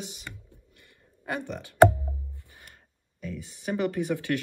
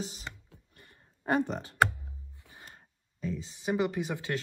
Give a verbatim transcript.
and that. A simple piece of tissue